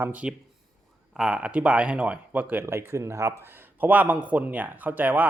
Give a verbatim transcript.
ทำคลิปอธิบายให้หน่อยว่าเกิดอะไรขึ้นนะครับเพราะว่าบางคนเนี่ยเข้าใจว่า